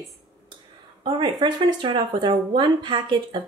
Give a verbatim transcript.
All right, first we're going to start off with our one package of